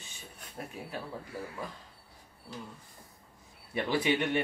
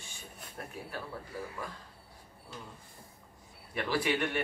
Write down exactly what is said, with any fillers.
അതൊക്കെ കാണാൻ പറ്റില്ല. ഉം. ചിലപ്പോൾ ചെയ്തില്ലേ